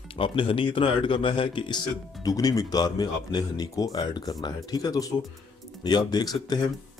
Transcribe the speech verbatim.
आपने हनी इतना ऐड करना है कि इससे दुगनी मिकदार में आपने हनी को ऐड करना है। ठीक है दोस्तों, ये आप देख सकते हैं